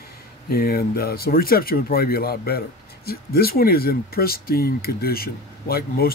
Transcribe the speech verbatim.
And uh, so reception would probably be a lot better. This one is in pristine condition, like most